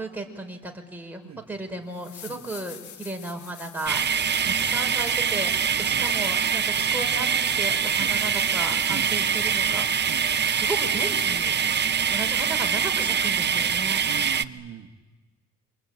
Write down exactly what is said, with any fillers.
プーケットにいた時、ホテルでもすごく綺麗なお花がたくさん咲いてて、でしかもなんか気候に合ってお花なのか安定しているのか、すごく元気に同じ花が長く咲くんですよね。